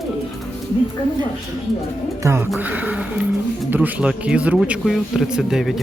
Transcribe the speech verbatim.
Так, друшлаки з ручкою тридцять дев'ять